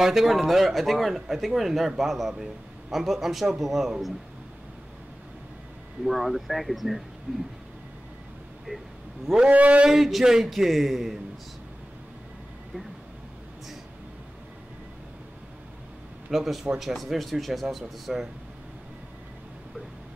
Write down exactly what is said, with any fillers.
I think we're in another. I think we're in. I think we're in another bot lobby. I'm. I'm show below. Where are the faggots at? Roy Jenkins. Nope, there's four chests. If there's two chests, I was about to say.